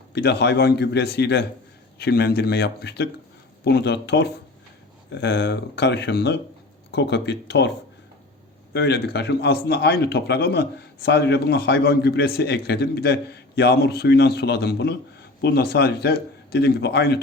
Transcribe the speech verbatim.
Bir de hayvan gübresiyle çimlendirme yapmıştık. Bunu da torf e, karışımlı, kokopit, torf, öyle bir karışım. Aslında aynı toprak ama sadece buna hayvan gübresi ekledim. Bir de yağmur suyuyla suladım bunu. Bunu da sadece dediğim gibi aynı